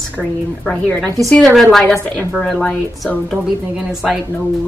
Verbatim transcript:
screen right here. And if you see the red light, that's the infrared light, so don't be thinking it's like no